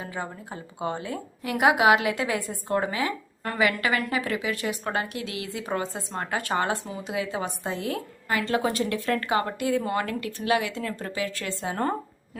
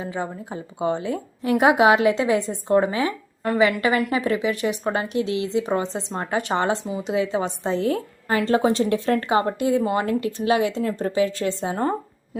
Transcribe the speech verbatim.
రవ్వని కలుపుకోవాలి. ఇంకా గారెలు అయితే వేసేసుకోవడమే. మనం వెంట వెంటనే ప్రిపేర్ చేసుకోవడానికి ఇది ఈజీ ప్రాసెస్ మాట. చాలా స్మూత్గా అయితే వస్తాయి. మా ఇంట్లో కొంచెం డిఫరెంట్ కాబట్టి ఇది మార్నింగ్ టిఫిన్ లాగా అయితే నేను ప్రిపేర్ చేశాను.